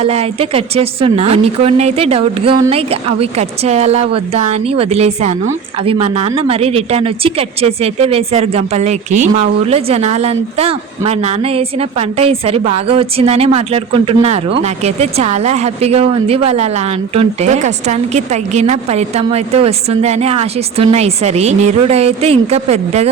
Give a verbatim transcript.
అలా అయితే కట్ చేస్తున్నా. కొన్ని కొన్ని అయితే డౌట్ గా ఉన్నాయి, అవి కట్ చేయాలా వద్దా అని వదిలేశాను. అవి మా నాన్న మరి రిటర్న్ వచ్చి కట్ చేసి అయితే వేశారు గంపలేకి. మా ఊర్లో జనాలంతా మా నాన్న వేసిన పంట ఈసారి బాగా వచ్చిందని మాట్లాడుకుంటున్నారు. నాకైతే చాలా హ్యాపీగా ఉంది వాళ్ళు అలా అంటుంటే. కష్టానికి తగ్గిన ఫలితం అయితే వస్తుంది అని ఆశిస్తున్నా ఈసారి. నిరుడు అయితే ఇంకా పెద్దగా